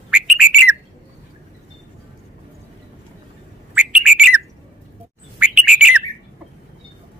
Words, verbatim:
(no speech)